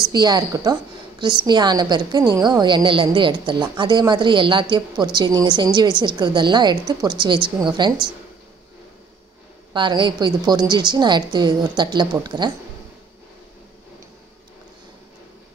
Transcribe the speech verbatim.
கிறிஸ்பியாக இருக்கட்டும். கிறிஸ்பியான பிறகு நீங்கள் எண்ணெயிலேருந்து எடுத்துடலாம். அதே மாதிரி எல்லாத்தையும் பொரிச்சு நீங்கள் செஞ்சு வச்சுருக்கிறதெல்லாம் எடுத்து பொரிச்சு வச்சுக்கோங்க ஃப்ரெண்ட்ஸ். பாருங்கள், இப்போ இது பொரிஞ்சிடுச்சு. நான் எடுத்து ஒரு தட்டில் போட்டுக்கிறேன்.